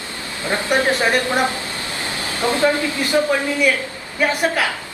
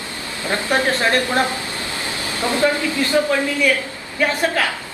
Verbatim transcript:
रक्ताच्या साडे पण कबुतरांची पिसं पडलेली आहेत. हे असं का?